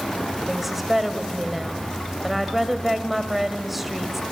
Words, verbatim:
Things is better with me now, but I'd rather beg my bread in the streets